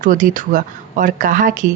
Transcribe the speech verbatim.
क्रोधित हुआ और कहा कि